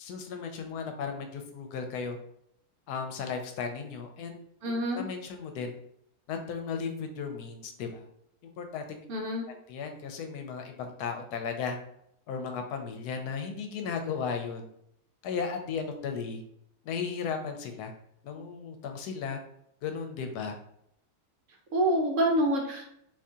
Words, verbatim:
Since na-mention mo nga na parang medyo frugal kayo, um, sa lifestyle ninyo and Mhm. na-mention mo din na term na live with your means, 'di ba? Importanteng Mhm. importante 'yan kasi may mga ibang tao talaga or mga pamilya na hindi ginagawa 'yun. Kaya at the end of the day, nahihirapan sila, nangungutang sila, gano'n, 'di ba? Oo, gano'n.